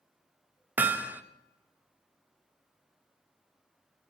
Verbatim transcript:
(no speech)